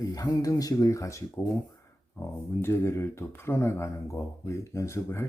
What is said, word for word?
이 항등식을 가지고 어, 문제들을 또 풀어나가는 거 우리 연습을 할